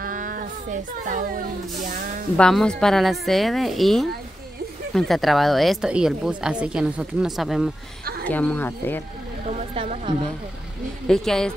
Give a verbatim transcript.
Ah, se está orillando. Vamos para la sede y está trabado esto y el bus, así que nosotros no sabemos qué vamos a hacer. ¿Cómo está más abajo? Es que